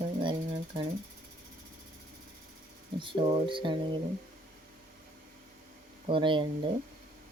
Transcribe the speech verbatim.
കാര്യങ്ങൾക്കാണ്. Shorts ആണെങ്കിലും കുറേ ഉണ്ട്.